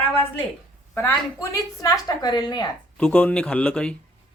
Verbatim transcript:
वाजले पण आम्ही कुणीच नाश्ता करेल नाही आज. तू काऊन नाही खाल्लं काही?